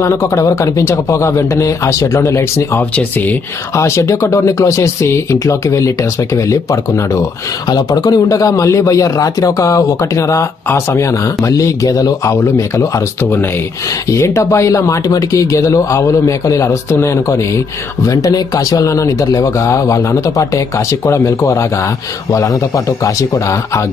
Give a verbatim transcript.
మనకు అక్కడ ఎవరు కనిపించకపోగా వెంటనే ఆ షెడ్ లోని లైట్స్ ని ఆఫ్ చేసి ఆ షెడ్ యొక్క డోర్ ని క్లోజ్ చేసి ఇంట్లోకి వెళ్లి టెర్రస్ పైకి వెళ్లి పడుకున్నాడు. అలా పడుకుని ఉండగా మళ్లీ భయ్య రాత్రి ఒక ఒకటిన్నర ఆ సమయాన మళ్లీ గేదెలు ఆవులు మేకలు అరుస్తూ ఉన్నాయి. ఏంటబ్బా ఇలా మాటి మాటికి గేదెలు ఆవులు మేకలు ఇలా అరుస్తున్నాయి అనుకోని వెంటనే కాశీ వాళ్ళ నాన్న నిద్ర లేవగా వాళ్ళ నాన్నతో పాటే కాశీకి కూడా మెలకువ రాగా వాళ్ళ నాన్నతో పాటు కాశీ కూడా ఆ